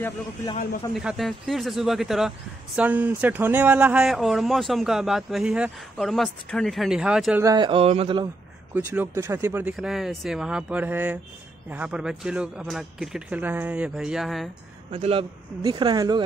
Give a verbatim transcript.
आप लोगों को फिलहाल मौसम दिखाते हैं फिर से सुबह की तरह सनसेट होने वाला है और मौसम का बात वही है और मस्त ठंडी ठंडी हवा चल रहा है। और मतलब कुछ लोग तो छत पर दिख रहे हैं, ऐसे वहाँ पर है, यहाँ पर बच्चे लोग अपना क्रिकेट खेल रहे हैं, ये भैया हैं, मतलब दिख रहे हैं लोग।